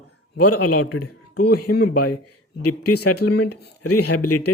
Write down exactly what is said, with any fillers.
were allotted to him by Deputy Settlement, Rehabilitation